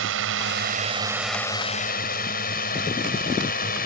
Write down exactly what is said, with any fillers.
(no speech)